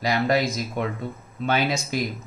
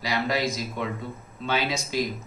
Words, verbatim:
lambda is equal to minus p